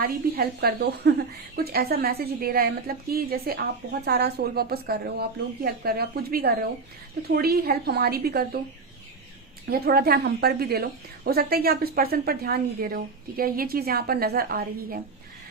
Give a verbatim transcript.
हमारी भी हेल्प कर दो। कुछ ऐसा मैसेज दे रहा है, मतलब कि जैसे आप बहुत सारा सोल वापस कर रहे हो, आप लोगों की हेल्प कर रहे हो, आप कुछ भी कर रहे हो, तो थोड़ी हेल्प हमारी भी कर दो या थोड़ा ध्यान हम पर भी दे लो। हो सकता है कि आप इस पर्सन पर ध्यान नहीं दे रहे हो, ठीक है, ये चीज यहाँ पर नजर आ रही है।